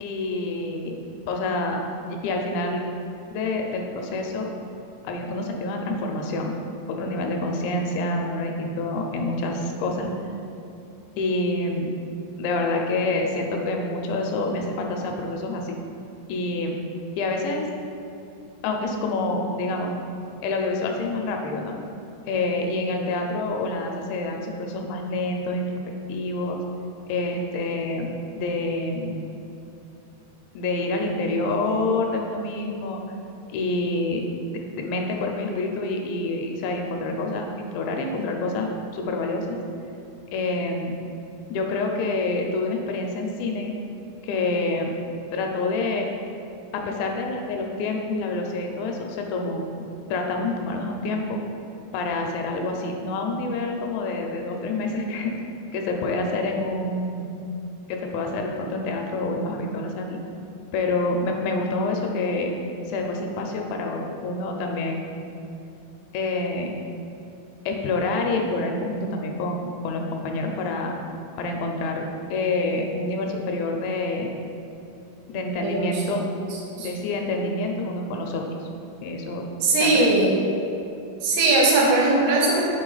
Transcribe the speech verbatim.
Y, o sea, y, y al final de, del proceso había como sentido una transformación, otro nivel de conciencia, muy distinto en muchas cosas. Y de verdad que siento que mucho de eso me hace falta hacer procesos así. Y, y a veces, aunque es como, digamos, el audiovisual sí es más rápido, ¿no? Eh, y en el teatro o la danza se dan esos procesos más lentos, introspectivos, este, de, de ir al interior de uno mismo y de, de mente, cuerpo y espíritu y, y, y ¿sabes? encontrar cosas, explorar y encontrar cosas súper valiosas. Eh, yo creo que tuve una experiencia en cine que trató de, a pesar de, de los tiempos y la velocidad y todo eso, se tomó, tratamos de tomarnos un tiempo para hacer algo así, no a un nivel como de, de dos o tres meses que, que se puede hacer en un, que se puede hacer en otro teatro o más habitual hacerlo, pero me, me gustó eso que se dejó ese espacio para uno también eh, explorar y explorar juntos también con, con los compañeros para, para encontrar eh, un nivel superior de, de entendimiento, de, sí, de entendimiento unos con los otros. Eso, sí. Sí, o sea, por ejemplo, eso